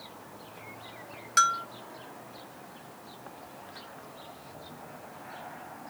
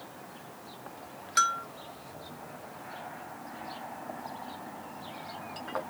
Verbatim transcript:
(no speech)